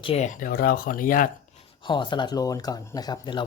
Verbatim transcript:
โอเคเดี๋ยวเราขออนุญาตห่อสลัดโรลก่อนนะครับเดี๋ยวเรา